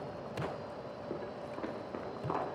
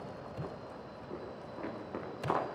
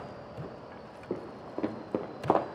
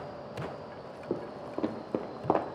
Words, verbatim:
(no speech)